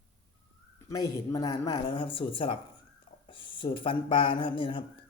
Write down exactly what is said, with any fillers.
ไม่เห็นมานานมากแล้วนะครับสูตรสลับสูตรฟันปลานะครับนี่นะครับ